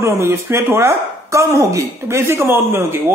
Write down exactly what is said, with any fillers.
होगी, उसमें थोड़ा कम होगी, तो बेसिक अमाउंट में होगी।